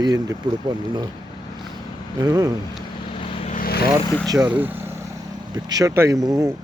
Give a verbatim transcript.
ఏంటి ఇప్పుడు పన్నున కార్త్ ఇచ్చారు, భిక్ష టైము.